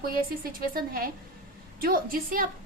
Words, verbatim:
कोई ऐसी सिचुएशन है जो जिससे आप